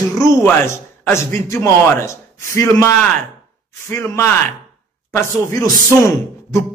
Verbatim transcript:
ruas às vinte e uma horas, filmar, filmar, para se ouvir o som do